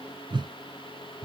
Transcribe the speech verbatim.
(no speech)